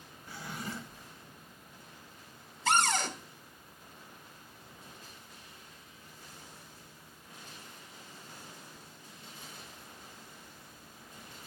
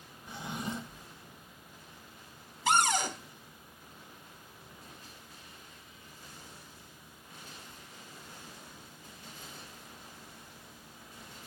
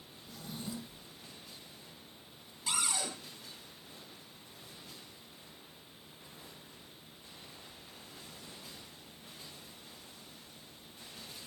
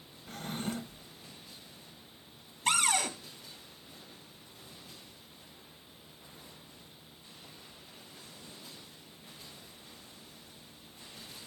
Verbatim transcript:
(no speech)